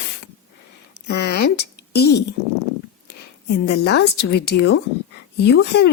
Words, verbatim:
and E. In the last video, you have